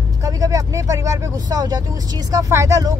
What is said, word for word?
कभी कभी अपने परिवार पे गुस्सा हो जाते हो, उस चीज़ का फ़ायदा लोग